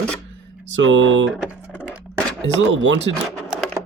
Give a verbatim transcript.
So his little wanted